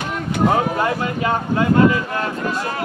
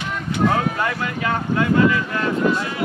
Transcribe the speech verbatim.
Oh, blijf maar, ja, blijf maar liggen.